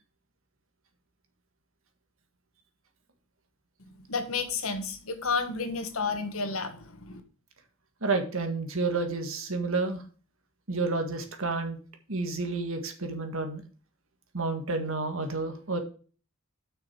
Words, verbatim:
That makes sense. You can't bring a star into your lab. Right, and geology is similar. Geologists can't easily experiment on mountain or other earth.